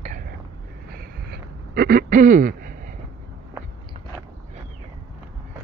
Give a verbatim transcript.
Okay.